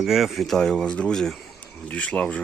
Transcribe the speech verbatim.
ГФ, вітаю вас, друзі. Дійшла вже